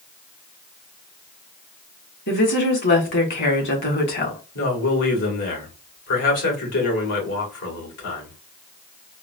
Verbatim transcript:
The visitors left their carriage at the hotel. No, we'll leave them there. Perhaps after dinner we might walk for a little time.